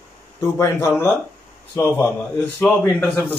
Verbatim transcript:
two point formula, slope formula. This slope intercept